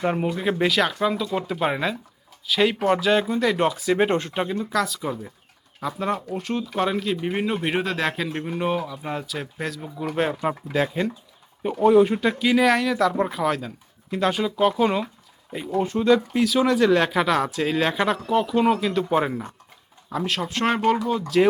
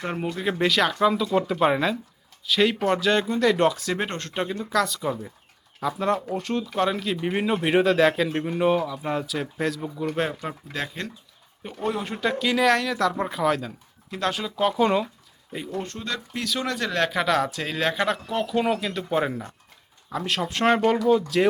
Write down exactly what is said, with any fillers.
তার মুরগিকে বেশি আক্রান্ত করতে পারে না, সেই পর্যায়ে কিন্তু এই ডক্সিবেট ওষুধটা কিন্তু কাজ করবে। আপনারা ওষুধ করেন কি বিভিন্ন ভিডিওতে দেখেন, বিভিন্ন আপনার হচ্ছে ফেসবুক গ্রুপে আপনার দেখেন, তো ওই ওষুধটা কিনে আইনে তারপর খাওয়াই দেন, কিন্তু আসলে কখনো এই ওষুধের পিছনে যে লেখাটা আছে এই লেখাটা কখনো কিন্তু পড়েন না। আমি সবসময় বলবো যে